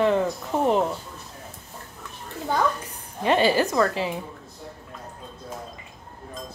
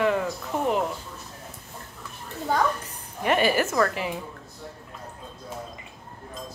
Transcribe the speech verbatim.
Oh, cool. It works? Yeah, it is working.